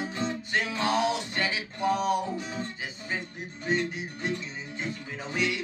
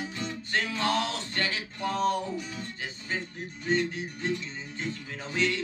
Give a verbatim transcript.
Sing all said it falls. Just let me bend it, digging and ditch me away.